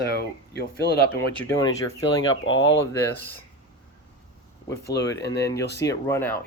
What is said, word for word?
So you'll fill it up, and what you're doing is you're filling up all of this with fluid, and then you'll see it run out.